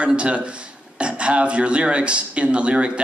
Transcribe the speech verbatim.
to have your lyrics in the lyric